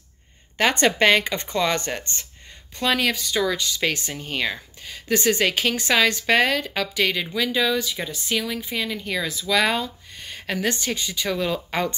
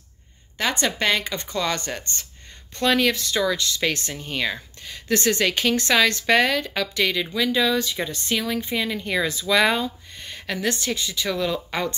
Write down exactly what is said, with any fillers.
That's a bank of closets. Plenty of storage space in here. This is a king-size bed, updated windows. You got a ceiling fan in here as well. And this takes you to a little outside